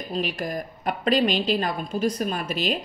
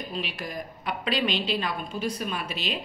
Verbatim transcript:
உங்களுக்கு அப்படியே மெயின்டைன் ஆகும் புதுசு மாதிரியே.